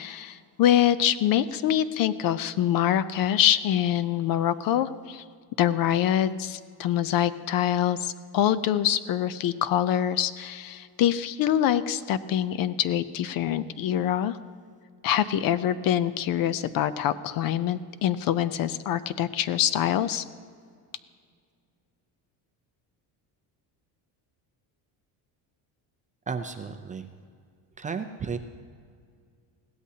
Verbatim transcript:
which makes me think of Marrakesh in Morocco. The riots, the mosaic tiles, all those earthy colors, they feel like stepping into a different era. Have you ever been curious about how climate influences architecture styles? Absolutely. Climate plays